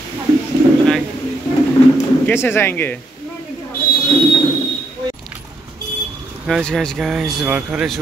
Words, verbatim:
कैसे जाएंगे? Guys guys guys भर्खरै